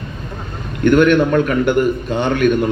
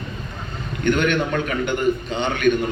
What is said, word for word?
ഇതുവരെ നമ്മൾ കണ്ടത് കാറിലിരുന്നുള്ള